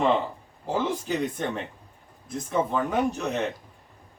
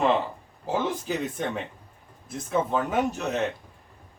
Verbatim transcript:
हाँ, पौलुस के विषय में जिसका वर्णन जो है